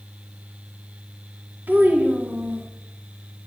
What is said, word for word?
Buyurun.